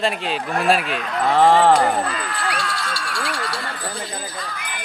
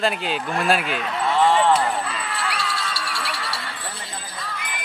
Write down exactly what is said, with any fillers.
దానికి గుమ్మిందానికి